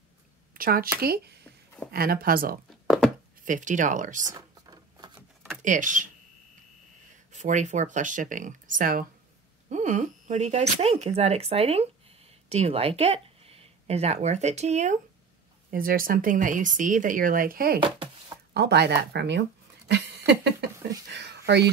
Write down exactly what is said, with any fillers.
tchotchke, and a puzzle. fifty dollars. Ish. forty-four plus shipping. So, hmm, what do you guys think? Is that exciting? Do you like it? Is that worth it to you? Is there something that you see that you're like, hey, I'll buy that from you? Or you